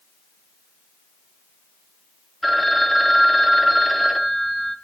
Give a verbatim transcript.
(no speech)